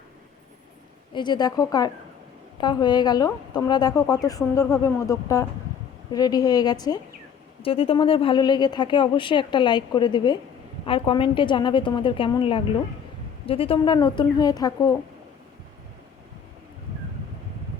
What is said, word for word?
এই যে দেখো কাটা হয়ে গেল। তোমরা দেখো কত সুন্দরভাবে মোদকটা রেডি হয়ে গেছে। যদি তোমাদের ভালো লেগে থাকে অবশ্যই একটা লাইক করে দেবে আর কমেন্টে জানাবে তোমাদের কেমন লাগলো। যদি তোমরা নতুন হয়ে থাকো